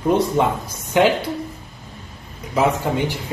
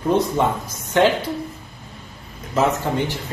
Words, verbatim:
para os lados, certo? Basicamente